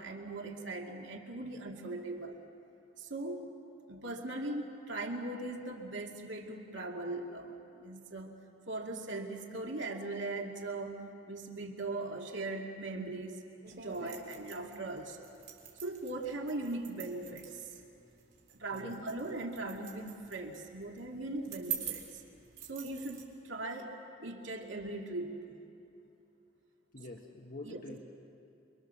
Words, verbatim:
and more exciting and truly unforgettable. So, personally, trying both is the best way to travel. Uh, is uh, for the self discovery as well as uh, with with the uh, shared memories, joy, and laughter also. So, both have a unique benefits. Traveling alone and traveling with friends both have unique benefits. So, you should try each and every trip. Yes, both the Yes. trip